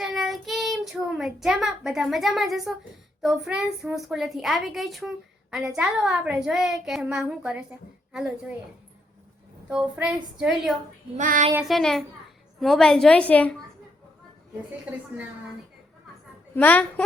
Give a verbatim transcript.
Channel કેમ છો? મજામાં? બધા મજામાં જશો? તો ફ્રેન્ડ્સ, હું સ્કૂલેથી આવી ગઈ છું અને ચાલો આપણે જોઈએ કે માં શું કરે છે. હાલો જોઈએ. તો ફ્રેન્ડ્સ જોઈ લ્યો, માં અહીંયા છે ને મોબાઈલ જોઈ છે. જય શ્રી કૃષ્ણ. માં